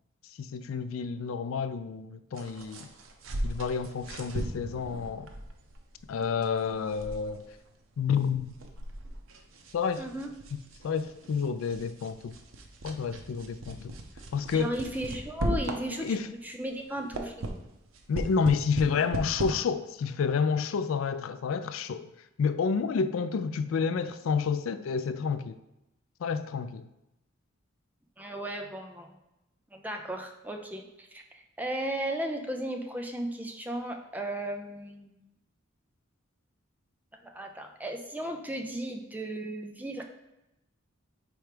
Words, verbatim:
Si c'est une ville normale où le temps il, il varie en fonction des saisons, euh, ça reste, Mhm. ça reste toujours des, des pantoufles. Ça reste toujours des pantoufles. Parce Genre, que, il fait chaud, il fait chaud, il tu, f- tu mets des pantoufles. mais non, mais s'il fait vraiment chaud, chaud, s'il fait vraiment chaud, ça va être, ça va être chaud. Mais au moins, les pantoufles, tu peux les mettre sans chaussettes et c'est tranquille. Ça reste tranquille. Ah ouais, bon, bon. D'accord, ok. Euh, là, je vais te poser une prochaine question. Euh, Attends, Euh, si on te dit de vivre